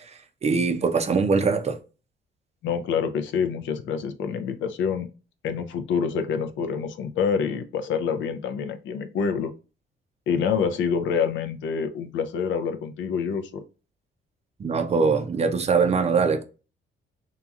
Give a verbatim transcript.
y pues pasamos un buen rato. No, claro que sí. Muchas gracias por la invitación. En un futuro sé que nos podremos juntar y pasarla bien también aquí en mi pueblo. Y nada, ha sido realmente un placer hablar contigo, Joshua. No, pues ya tú sabes, hermano, dale.